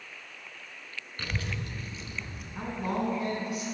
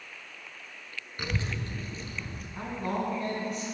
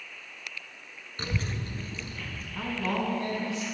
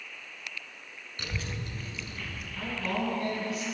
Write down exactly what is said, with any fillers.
How long can this